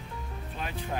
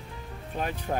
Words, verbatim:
Fly track.